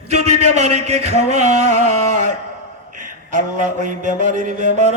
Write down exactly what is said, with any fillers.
যদি বেমারিকে খাওয়ায় আল্লাহ ওই বেমারির বেমার